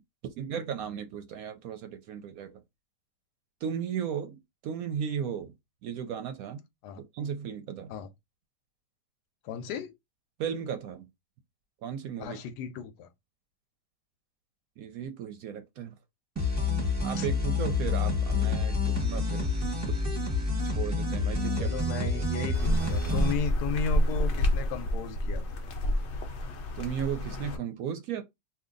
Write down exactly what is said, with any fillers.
Singer का नाम नहीं पूछता यार, थोड़ा सा डिफरेंट हो जाएगा। तुम ही हो, तुम ही हो, ये जो गाना था हाँ तो कौन सी फिल्म का था? हाँ कौन सी फिल्म का था, कौन सी मूवी? आशिकी टू का। इजी पूछ दिया लगता है। आप एक पूछो फिर आप, मैं एक पूछूंगा फिर छोड़ देते हैं भाई। चलो मैं यही पूछूंगा, तुम ही तुम ही हो को किसने कंपोज किया? तुम ही हो को किसने कंपोज किया?